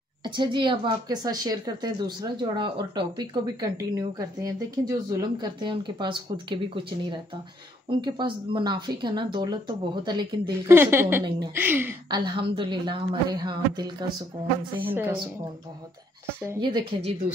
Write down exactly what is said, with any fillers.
अच्छा जी, अब आपके साथ शेयर करते हैं दूसरा जोड़ा और टॉपिक को भी कंटिन्यू करते हैं। देखिए, जो जुल्म करते हैं उनके पास खुद के भी कुछ नहीं रहता, उनके पास मुनाफिक है ना, दौलत तो बहुत है लेकिन दिल का सुकून नहीं है। अल्हम्दुलिल्लाह हमारे यहाँ दिल का सुकून, ज़हन का सुकून बहुत है। ये देखें जी,